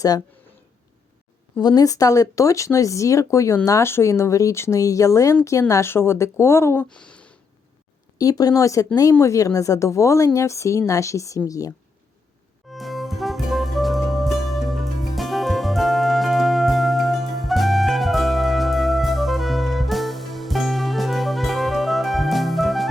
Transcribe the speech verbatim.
Вони стали точно зіркою нашої новорічної ялинки, нашого декору і приносять неймовірне задоволення всій нашій сім'ї.